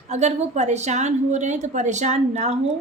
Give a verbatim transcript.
अगर वो परेशान हो रहे हैं तो परेशान ना हो।